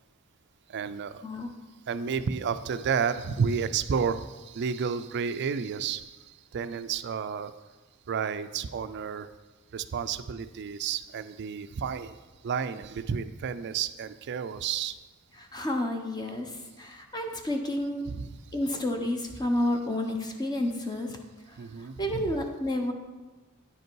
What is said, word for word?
and uh, and maybe after that we explore legal gray areas, tenants' uh, rights, honor, responsibilities, and the fine line between fairness and chaos. Ah, yes. And speaking in stories from our own experiences, we will le- never